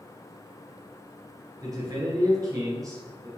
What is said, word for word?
The divinity of kings,